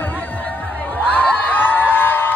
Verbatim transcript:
(no speech)